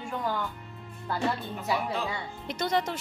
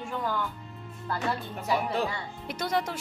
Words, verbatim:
兄哦，大家印象人啊。你多少都